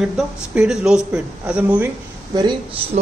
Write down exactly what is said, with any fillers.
The speed is low speed as I'm moving very slow.